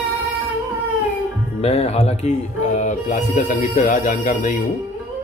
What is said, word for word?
मैं हालांकि क्लासिकल संगीत का ज़्यादा जानकार नहीं हूँ,